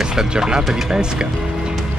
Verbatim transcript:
questa giornata di pesca